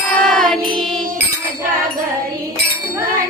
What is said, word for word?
माझ्या घरी